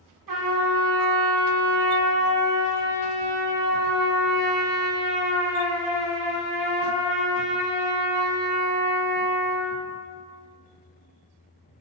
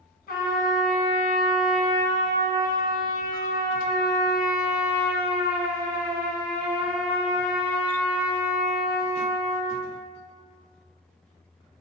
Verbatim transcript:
(no speech)